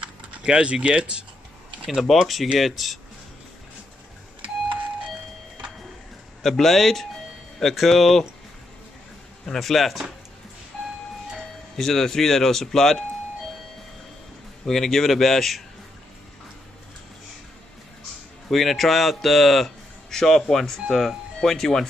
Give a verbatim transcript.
Guys, you get in the box, you get a blade, a curl, and a flat. These are the three that are supplied. We're gonna give it a bash. We're gonna try out the sharp one, the pointy one.